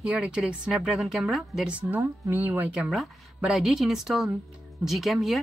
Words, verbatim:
here actually Snapdragon camera. There is no M I U I camera, but I did install Gcam here.